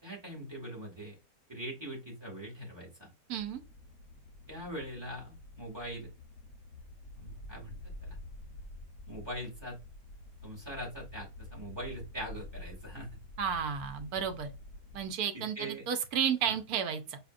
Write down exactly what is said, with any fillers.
त्या टाईम टेबलमध्ये क्रिएटिव्हिटीचा वेळ ठरवायचा. हं. त्यावेळेला मोबाईल काय म्हणतात त्याला? मोबाईलचा संसाराचा त्याग तसा मोबाईल त्याग करायचा. हां, बरोबर. म्हणजे तिथे एकंदरीत तो स्क्रीन टाईम ठेवायचा.